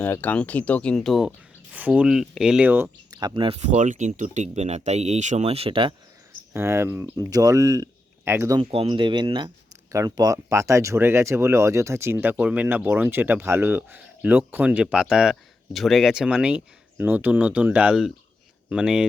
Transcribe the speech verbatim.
কাঙ্ক্ষিত কিন্তু ফুল এলেও আপনার ফল কিন্তু টিকবে না। তাই এই সময় সেটা জল একদম কম দেবেন না, কারণ পাতা ঝরে গেছে বলে অযথা চিন্তা করবেন না, বরঞ্চ এটা ভালো লক্ষণ যে পাতা ঝরে গেছে মানেই নতুন নতুন ডাল মানে